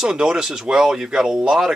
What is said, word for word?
Also notice as well, you've got a lot of